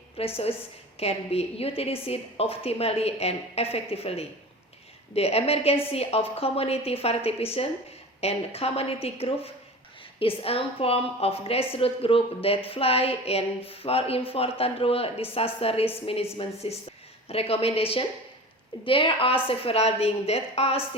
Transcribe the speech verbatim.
resources can be utilized optimally and effectively. The emergence of community participation and community group is a form of grassroots group that play an important role in disaster risk management system. Recommendation: there are several things that are still